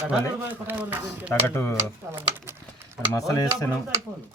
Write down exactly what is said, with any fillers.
తగ్గట్టు మసాలా వేస్తాను.